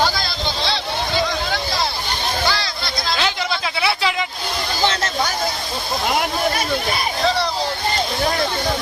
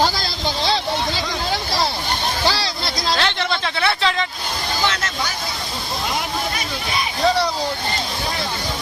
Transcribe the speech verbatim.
चला